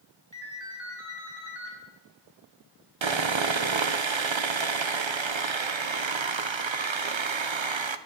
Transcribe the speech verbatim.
(no speech)